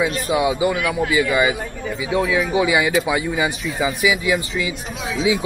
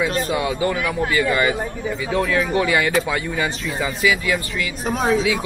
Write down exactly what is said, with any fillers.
Install down in Mobile, guys. If you're down here in Golian, you're there on Union Street and Saint James Street, link